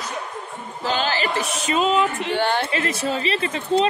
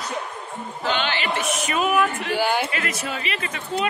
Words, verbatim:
Это счет, это человек, это кот.